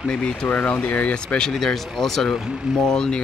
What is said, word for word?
maybe tour around the area, especially there's also a mall near